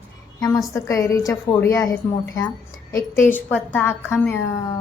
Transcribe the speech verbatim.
ह्या मस्त कैरीच्या फोडी आहेत मोठ्या, एक तेजपत्ता अख्खा